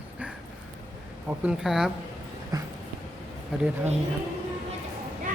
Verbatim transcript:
ขอบคุณครับมาเดินทางนี้ครับ